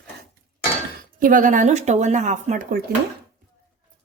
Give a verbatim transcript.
ಇವಾಗ ನಾನು ಸ್ಟವ್ ಅನ್ನು ಆಫ್ ಮಾಡ್ಕೊಳ್ತೀನಿ.